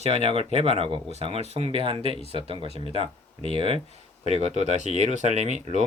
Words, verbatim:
시언약을 배반하고 우상을 숭배한 데 있었던 것입니다. 리을. 그리고 또다시 예루살렘이 로마